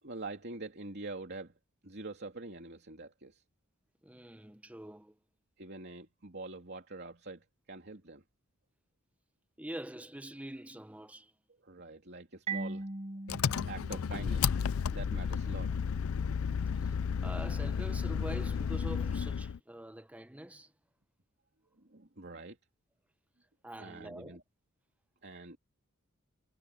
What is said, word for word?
Well, I think that India would have zero suffering animals in that case. Mm, true. Even a ball of water outside can help them. Yes, especially in summers. Right, like a small act of kindness that matters a lot. Uh, Central survives because of such uh, the kindness Right, and and love. even and